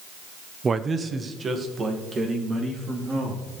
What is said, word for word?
Why, this is just like getting money from home.